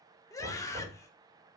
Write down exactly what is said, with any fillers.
(no speech)